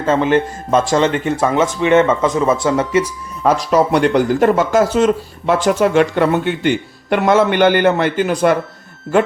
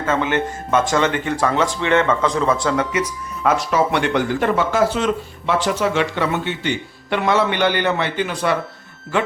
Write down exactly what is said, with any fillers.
त्यामुळे बादशाहला देखील चांगला स्पीड आहे. बकासूर बादशाह नक्कीच आज टॉपमध्ये पळतील. तर बकासूर बादशाहचा गट क्रमांक किती, तर मला मिळालेल्या माहितीनुसार गट